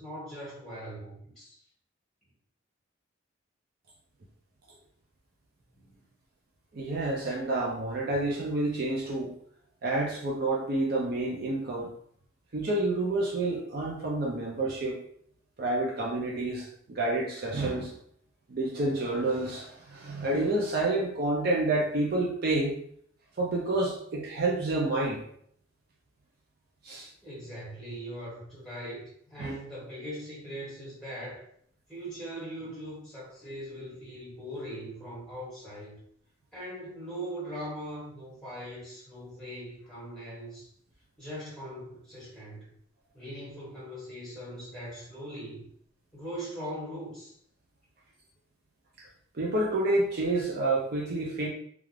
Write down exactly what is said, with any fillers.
not just viral moments. Yes, and the monetization will change too. Ads would not be the main income. Future YouTubers will earn from the membership, private communities, guided sessions, digital journals, and even silent content that people pay for because it helps their mind. Exactly, you are right. And the biggest secret is that future YouTube success will feel boring from outside. And no drama, no fights, no fake thumbnails, just consistent, meaningful conversations that slowly grow strong roots. People today chase uh, quickly fame